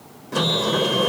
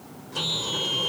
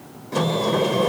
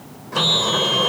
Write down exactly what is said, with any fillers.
(no speech)